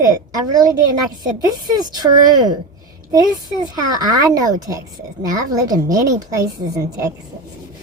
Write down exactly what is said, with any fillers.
it. I really did. And like I said, this is true. This is how I know Texas. Now, I've lived in many places in Texas.